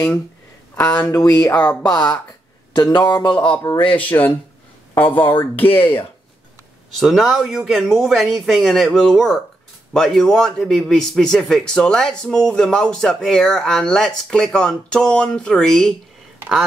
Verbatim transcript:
And we are back to normal operation of our gear. So now you can move anything and it will work, but you want to be, be specific. So let's move the mouse up here and let's click on tone three.